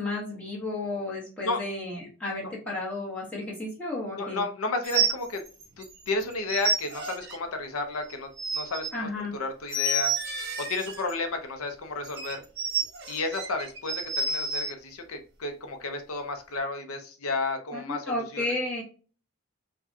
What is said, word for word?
¿Más vivo después No, de no. haberte parado a hacer ejercicio o a No qué? no no, más bien así como que tú tienes una idea que no sabes cómo aterrizarla, que no no sabes cómo Ajá. estructurar tu idea, o tienes un problema que no sabes cómo resolver, y es hasta después de que terminas de hacer ejercicio que que como que ves todo más claro y ves ya como más Mm, soluciones. okey.